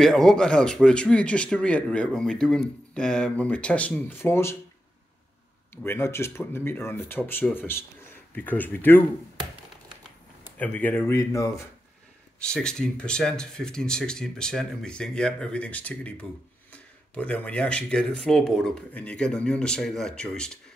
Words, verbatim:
Yeah, I hope that helps, but it's really just to reiterate, when we're doing, uh, when we're testing floors, we're not just putting the meter on the top surface, because we do, and we get a reading of sixteen percent, fifteen, sixteen percent, and we think, yep, everything's tickety-boo. But then when you actually get a floorboard up and you get on the underside of that joist,